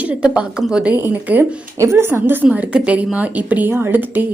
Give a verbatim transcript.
பார்க்கும்போது எனக்கு எவ்வளோ சந்தோஷமா இருக்குது தெரியுமா. இப்படியே அழுதுகிட்டே